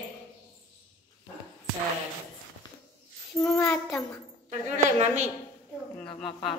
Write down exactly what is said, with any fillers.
Mama, mami, enggak apa-apa.